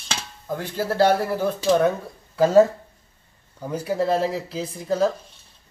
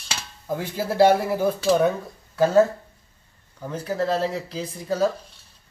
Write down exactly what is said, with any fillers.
अब इसके अंदर डाल देंगे दोस्तों रंग कलर। हम इसके अंदर डालेंगे केसरी कलर